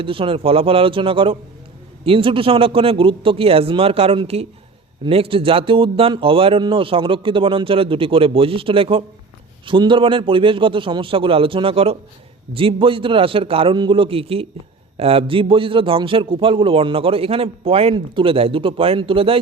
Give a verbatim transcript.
দূষণের ফলাফল আলোচনা করো। ইনসিটু সংরক্ষণের গুরুত্ব কী, অ্যাজমার কারণ কী। নেক্সট, জাতীয় উদ্যান, অভয়ারণ্য, সংরক্ষিত বনাঞ্চলের দুটি করে বৈশিষ্ট্য লেখো। সুন্দরবনের পরিবেশগত সমস্যাগুলো আলোচনা করো। জীববৈচিত্র্য হ্রাসের কারণগুলো কী কী, জীববৈচিত্র্য ধ্বংসের কুফলগুলো বর্ণনা করো। এখানে পয়েন্ট তুলে দেয়, দুটো পয়েন্ট তুলে দেয়